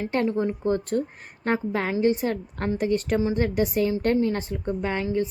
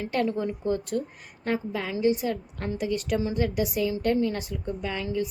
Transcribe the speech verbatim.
అంటే అని కొనుక్కోవచ్చు. నాకు బ్యాంగిల్స్ అంతగా ఇష్టం ఉండదు. అట్ ద సేమ్ టైం నేను అసలు బ్యాంగిల్స్